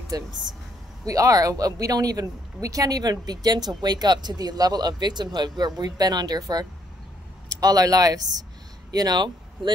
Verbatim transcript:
victims. We are. We don't even, we can't even begin to wake up to the level of victimhood where we've been under for all our lives, you know?